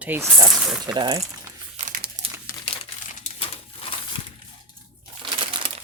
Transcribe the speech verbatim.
taste tester today.